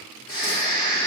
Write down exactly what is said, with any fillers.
(no speech)